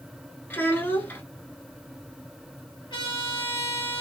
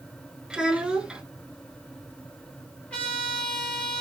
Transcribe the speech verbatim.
Mommy.